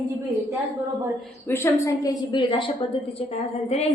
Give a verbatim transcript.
ची बेरीज, त्याचबरोबर विषम संख्येची बेरीज अशा पद्धतीचे काय झाले तर